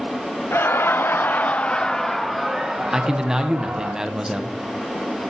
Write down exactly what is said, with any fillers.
I can deny you nothing, mademoiselle.